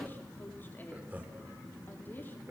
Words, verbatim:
opposed, A. Against?